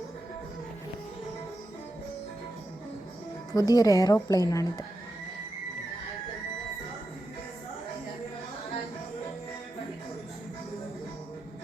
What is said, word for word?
പുതിയൊരു എയ്റോപ്ലെയിനാണിത്.